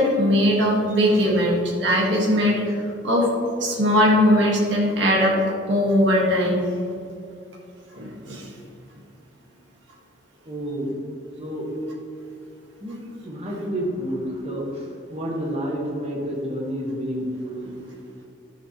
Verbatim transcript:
made of big events. Life is made of small moments that add up over time. So nicely put. The what the life make a journey is meaningful.